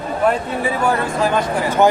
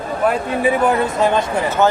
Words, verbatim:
ছয় তিন দেরি বয়স ছয় মাস করে।